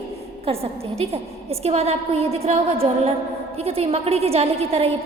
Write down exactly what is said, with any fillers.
कर सकते हैं। ठीक है, इसके बाद आपको ये दिख रहा होगा जॉनलर। ठीक है, तो ये मकड़ी की जाली की तरह ये